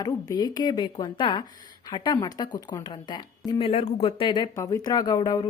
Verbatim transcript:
ಯಾರು ಬೇಕೇ ಬೇಕು ಅಂತ ಹಠ ಮಾಡ್ತಾ ಕೂತ್ಕೊಂಡ್ರಂತೆ. ನಿಮ್ಮೆಲ್ಲರಿಗೂ ಗೊತ್ತೇ ಇದೆ, ಪವಿತ್ರ ಗೌಡ ಅವರು